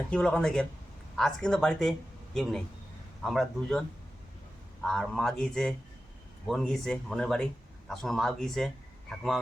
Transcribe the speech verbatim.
কি বলো ওখান থেকে আজ কিন্তু বাড়িতে কেউ নেই, আমরা দুজন, আর মা গিয়েছে, বোন গিয়েছে বোনের বাড়ি, তার সঙ্গে মাও গিয়েছে, ঠাকুমা